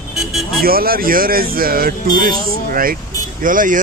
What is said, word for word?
You all are here as uh, tourists, right? You all are here